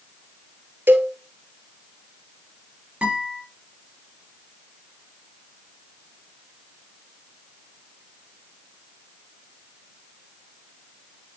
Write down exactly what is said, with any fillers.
(no speech)